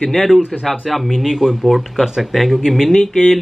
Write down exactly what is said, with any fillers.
कि नए रूल्स के हिसाब से आप मिनी को इंपोर्ट कर सकते हैं, क्योंकि मिनी के